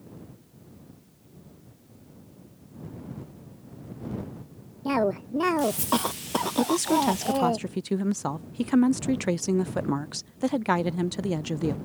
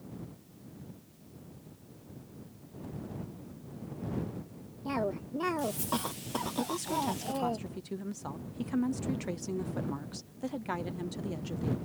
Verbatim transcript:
No, no. With this grotesque apostrophe to himself, he commenced retracing the footmarks that had guided him to the edge of the